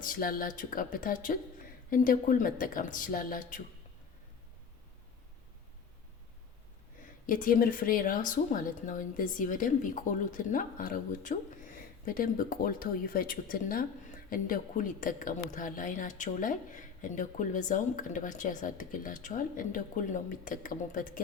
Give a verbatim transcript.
ትችላላችሁ። ቀብታችሁ እንደ ኩል መጠቀም ትችላላችሁ። የቴምር ፍሬ ራሱ ማለት ነው እንደዚህ በደንብ ይቆሉትና አረቦቹ በደንብ ቆልተው ይፈጩትና እንደ ኩል ይጠቀሙታል። አይናቸው ላይ እንደ ኩል በዛውም ቅንድባቸው ያሳድግላቸዋል። እንደ ኩል ነው የሚጠቀሙበት።